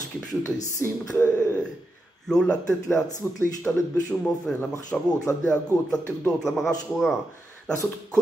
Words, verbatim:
כפשוטי שמחה, לא לתת לעצבות להשתלט בשום אופן, למחשבות, לדאגות, לטרדות, למראה שחורה, לעשות כל